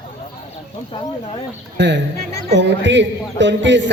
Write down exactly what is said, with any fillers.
องค์ที่ตนที่